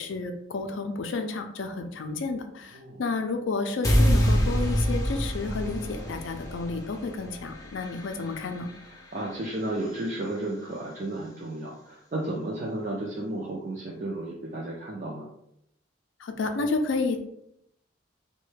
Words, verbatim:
是沟通不顺畅，这很常见的。那如果社区能够多一些支持和理解，大家的动力都会更强。那你会怎么看呢？啊，其实呢，有支持和认可啊，真的很重要。那怎么才能让这些幕后贡献更容易被大家看到呢？好的，那就可以